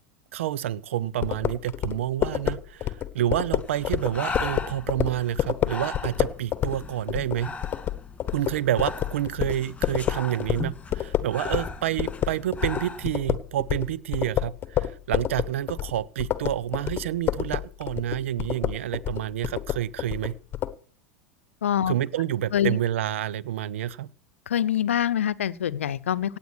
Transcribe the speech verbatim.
เข้าสังคมประมาณนี้ แต่ผมมองว่านะ หรือว่าเราไปแค่แบบว่า เออ พอประมาณน่ะครับ หรือว่าอาจจะปลีกตัวก่อนได้ไหม? คุณเคยแบบว่า คุณเคย เคยทำอย่างนี้ไหม? แบบว่า เออ ไป ไปเพื่อเป็นพิธี พอเป็นพิธีอะครับ หลังจากนั้นก็ขอปลีกตัวออกมา "เฮ้ย ฉันมีธุระก่อนนะ" อย่างงี้ ๆ อะไรประมาณเนี้ยครับ เคย เคยไหม? ก็คือไม่ต้องอยู่แบบเต็มเคย เวลา อะไรประมาณเนี้ยครับ เคยมีบ้างนะคะ แต่ส่วนใหญ่ก็ไม่ค่อย